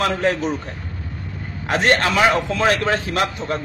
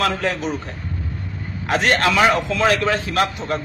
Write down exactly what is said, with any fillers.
মানুহবিলাকে গৰু খায়। আজি আমাৰ অসমৰ একেবাৰে সীমাত থকা